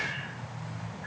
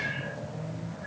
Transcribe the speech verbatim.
(no speech)